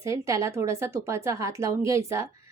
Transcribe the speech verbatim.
असेल त्याला थोडासा तुपाचा हात लावून घ्यायचा